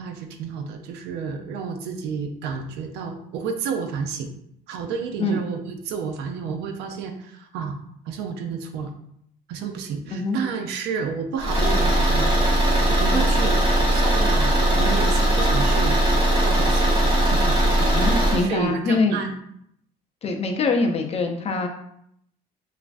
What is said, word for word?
还是挺好的，就是让我自己感觉到我会自我反省。好的一点就是嗯。我会自我反省，我会发现，啊，好像我真的错了，好像不行。嗯哼。但是我不好的一点就是，我会去消灭它，我有一些不想去做的事情。嗯，明白，就是有一个因为障碍。对，每个人有每个人他